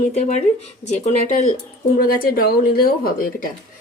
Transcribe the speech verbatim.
নিতে পারেন, যে কোনো একটা কুমড়ো গাছের ডগাও নিলেও হবে। এটা